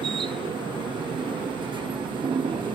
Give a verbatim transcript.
(no speech)